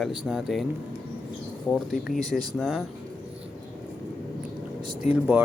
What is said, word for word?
Alis natin forty pieces na steel bar.